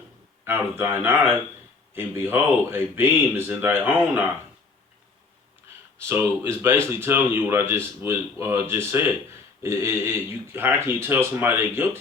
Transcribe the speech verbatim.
out of thine eye, and behold, a beam is in thy own eye. So it's basically telling you what I just was uh, just said. It, it, it, you, how can you tell somebody they're guilty